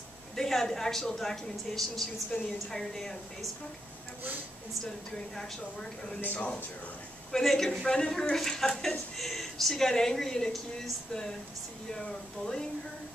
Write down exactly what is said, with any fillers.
They had actual documentation. She would spend the entire day on Facebook at work instead of doing actual work. And when they when they confronted her about it, she got angry and accused the C E O of bullying her.